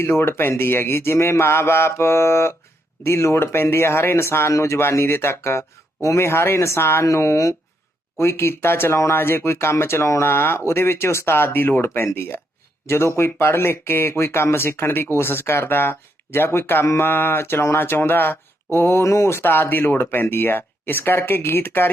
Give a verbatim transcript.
ਲੋੜ ਪੈਂਦੀ ਹੈਗੀ। ਜਿਵੇਂ ਮਾਂ ਬਾਪ ਦੀ ਲੋੜ ਪੈਂਦੀ ਹੈ ਹਰ ਇਨਸਾਨ ਨੂੰ ਜਵਾਨੀ ਦੇ ਤੱਕ, ਉਵੇਂ ਹਰ ਇਨਸਾਨ ਨੂੰ ਕੋਈ ਕੀਤਾ ਚਲਾਉਣਾ, ਜੇ ਕੋਈ ਕੰਮ ਚਲਾਉਣਾ, ਉਹਦੇ ਵਿੱਚ ਉਸਤਾਦ ਦੀ ਲੋੜ ਪੈਂਦੀ ਹੈ। ਜਦੋਂ ਕੋਈ ਪੜ੍ਹ ਲਿਖ ਕੇ ਕੋਈ ਕੰਮ ਸਿੱਖਣ ਦੀ ਕੋਸ਼ਿਸ਼ ਕਰਦਾ ਜਾਂ ਕੋਈ ਕੰਮ ਚਲਾਉਣਾ ਚਾਹੁੰਦਾ, ਉਹਨੂੰ ਉਸਤਾਦ ਦੀ ਲੋੜ ਪੈਂਦੀ ਆ। ਇਸ ਕਰਕੇ ਗੀਤਕਾਰੀ